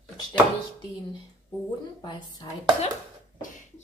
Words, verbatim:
Jetzt stelle ich den Boden beiseite.